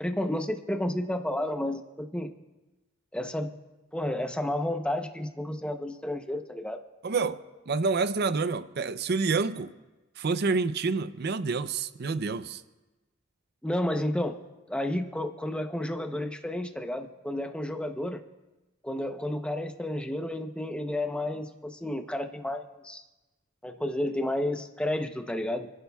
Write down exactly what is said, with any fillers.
Precon... Não sei se preconceito é a palavra, mas, tipo assim, essa, porra, essa má vontade que eles têm com os treinadores estrangeiros, tá ligado? Ô, meu, mas não é o treinador, meu. Se o Lianco fosse argentino, meu Deus, meu Deus. Não, mas então, aí quando é com jogador é diferente, tá ligado? Quando é com jogador, quando, é, quando o cara é estrangeiro, ele, tem, ele é mais, tipo assim, o cara tem mais, como é que eu posso dizer, ele tem mais crédito, tá ligado?